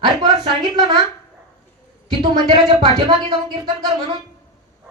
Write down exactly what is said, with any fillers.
आणि परत सांगितलं ना की तू मंदिराच्या पाठीमागे जाऊन कीर्तन कर म्हणून,